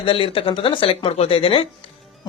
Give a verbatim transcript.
ದಲ್ಲಿ ಇರತಕ್ಕಂಥದನ್ನ ಸೆಲೆಕ್ಟ್ ಮಾಡ್ಕೊಳ್ತಾ ಇದ್ದೇನೆ.